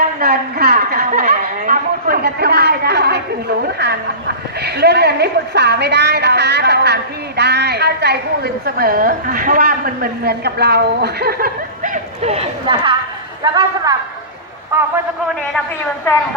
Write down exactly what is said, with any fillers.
เงินค่ะมาพูดคุยกันไม่ได้ทำไมถึงรู้ทันเรื่องเงินนี่ปรึกษาไม่ได้นะคะสถานที่ได้เข้าใจผู้อื่นเสมอเพราะว่ามันเหมือนเหมือนกับเรานะคะแล้วก็สำหรับเมื่อสักครู่นี้นะพี่วุ้นเส้น